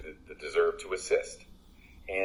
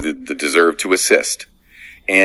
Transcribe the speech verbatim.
the, the deserve to assist.